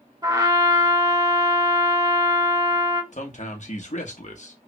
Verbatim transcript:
Sometimes he's restless.